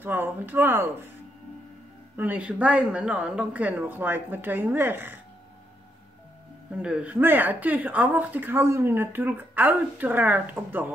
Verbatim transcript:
twaalf en twaalf. Dan is ze bij me, nou, en dan kennen we gelijk meteen weg. En dus, maar ja, het is, ah, wacht, ik hou jullie natuurlijk uiteraard op de hoogte.